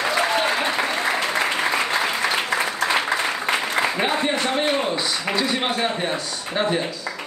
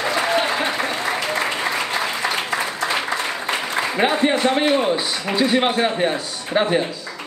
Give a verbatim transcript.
Gracias, amigos. Muchísimas gracias. Gracias.